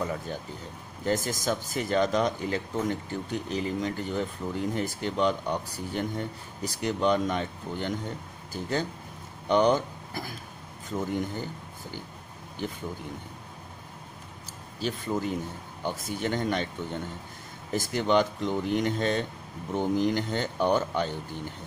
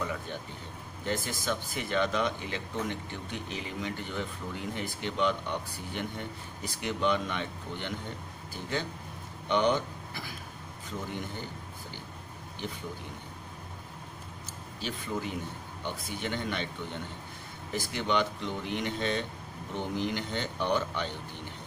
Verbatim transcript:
पलट जाती है। जैसे सबसे ज़्यादा इलेक्ट्रोनेगेटिविटी एलिमेंट जो है फ्लोरीन है, इसके बाद ऑक्सीजन है, इसके बाद नाइट्रोजन है, ठीक है, और फ्लोरीन है, सॉरी ये फ्लोरीन है, ये फ्लोरीन है, ऑक्सीजन है, नाइट्रोजन है, इसके बाद क्लोरीन है, ब्रोमीन है और आयोडीन है।